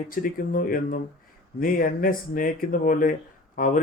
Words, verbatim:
വെച്ചിരിക്കുന്നു എന്നും നീ എന്നെ സ്നേഹിക്കുന്ന പോലെ അവർ